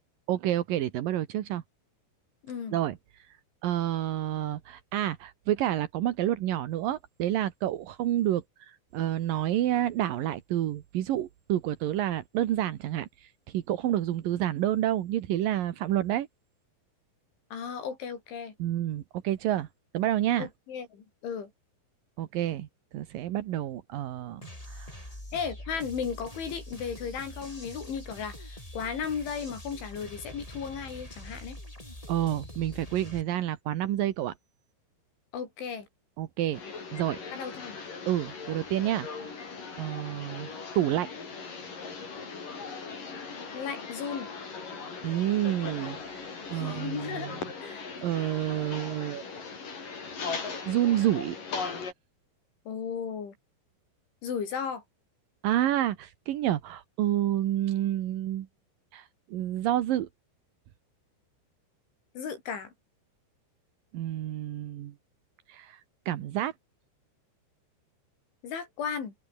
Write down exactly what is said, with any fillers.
Ok ok, để tớ bắt đầu trước cho. Ừ. Rồi. Ờ, à với cả là có một cái luật nhỏ nữa, đấy là cậu không được ờ, nói à, đảo lại từ. Ví dụ từ của tớ là đơn giản chẳng hạn, thì cậu không được dùng từ giản đơn đâu, như thế là phạm luật đấy. À, ok ok. Ừ, ok chưa? Tớ bắt đầu nha. Ok. Ừ. Ok, tớ sẽ bắt đầu ở Ê, khoan, mình có quy định về thời gian không? Ví dụ như kiểu là quá năm giây mà không trả lời thì sẽ bị thua ngay chẳng hạn ấy. ờ mình phải quy định thời gian là quá năm giây cậu ạ. Ok, Ok, rồi. bắt đầu thôi. Ừ, từ đầu tiên nhá. Ờ, tủ lạnh. Lạnh run. Ừm, ờm, ờ, run rủi. Ồ, rủi ro. À, kinh nhở. Ừm, do dự. Dự cảm. Ừm, cảm giác. Giác quan.